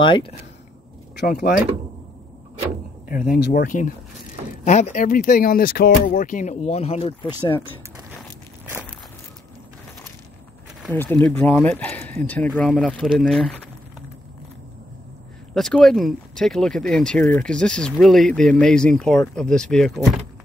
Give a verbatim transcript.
light, trunk light, everything's working. I have everything on this car working one hundred percent. There's the new grommet, antenna grommet I put in there. Let's go ahead and take a look at the interior, because this is really the amazing part of this vehicle.